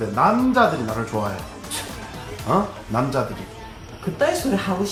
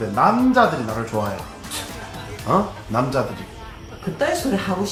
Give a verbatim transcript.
남자들이 나를 좋아해. 어? 남자들이. 그딴 소리 하고